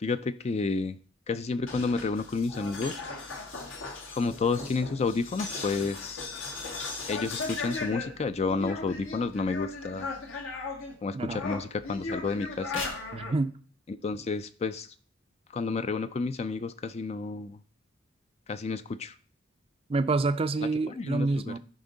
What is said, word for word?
Fíjate que casi siempre cuando me reúno con mis amigos, como todos tienen sus audífonos, pues ellos escuchan su música. Yo no uso audífonos, no me gusta como escuchar música cuando salgo de mi casa. Entonces, pues cuando me reúno con mis amigos casi no, casi no escucho. Me pasa La que casi ponen lo en los mismo. lugares.